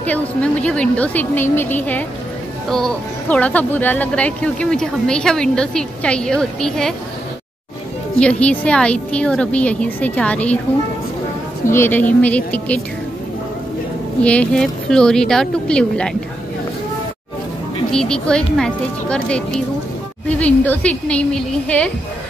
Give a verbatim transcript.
थे उसमें मुझे विंडो सीट नहीं मिली है, तो थोड़ा सा बुरा लग रहा है क्योंकि मुझे हमेशा विंडो सीट चाहिए होती है। यहीं से आई थी और अभी यहीं से जा रही हूँ। ये रही मेरी टिकट, ये है फ्लोरिडा टू क्लीवलैंड। दीदी को एक मैसेज कर देती हूँ, अभी विंडो सीट नहीं मिली है